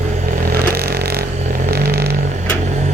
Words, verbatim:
(no speech)